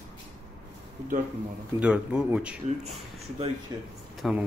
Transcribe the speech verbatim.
Bu dört numara. dört, bu üç. üç, şu da iki. Tamam.